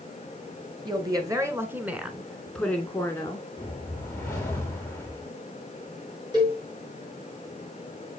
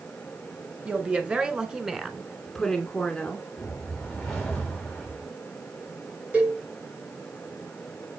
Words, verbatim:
You'll be a very lucky man, put in Coronel.